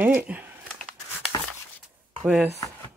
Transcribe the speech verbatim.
right, with